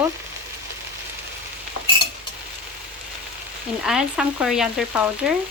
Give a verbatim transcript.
And add some coriander powder.